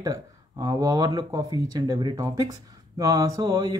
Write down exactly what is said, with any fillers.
uh, overlook of each and every topics. Uh, so if